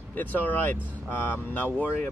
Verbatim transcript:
It's all right. Um, now worry